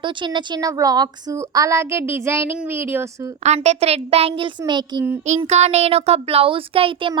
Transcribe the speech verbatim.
చిన్న చిన్న వ్లాగ్స్, అలాగే డిజైనింగ్ వీడియోస్, అంటే థ్రెడ్ బ్యాంగిల్స్ మేకింగ్, ఇంకా నేను ఒక బ్లౌజ్ కి అయితే